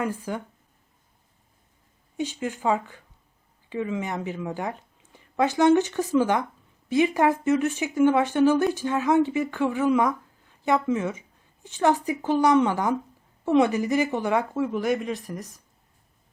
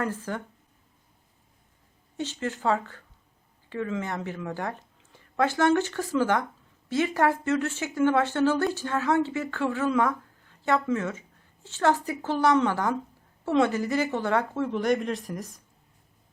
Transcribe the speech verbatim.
Aynısı. Hiçbir fark görünmeyen bir model. Başlangıç kısmı da bir ters bir düz şeklinde başlanıldığı için herhangi bir kıvrılma yapmıyor. Hiç lastik kullanmadan bu modeli direkt olarak uygulayabilirsiniz.